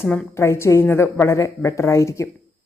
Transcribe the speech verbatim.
Maximum try ചെയ്യുന്നത് വളരെ ബെറ്ററായിരിക്കും.